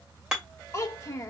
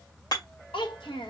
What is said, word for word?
Eight.